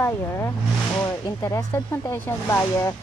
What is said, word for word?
buyer or interested potential buyer